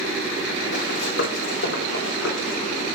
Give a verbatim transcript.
(no speech)